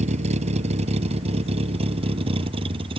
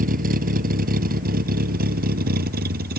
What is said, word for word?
(no speech)